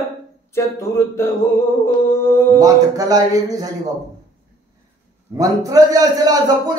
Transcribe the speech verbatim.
चतुर्थ हो. मात्र कला वेगळी झाली बापू. मंत्र जे असेल जपून